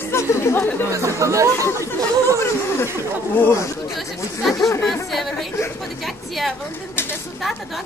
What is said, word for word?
Io ho scusato di Sever, io tipo di Jack Sia, non tenta di assolutata